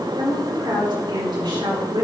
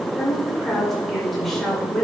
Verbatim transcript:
I'm proud to be able to shout with